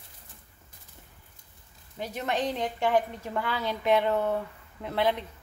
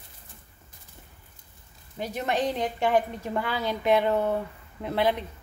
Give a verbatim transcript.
Medyo mainit kahit medyo mahangin pero malamig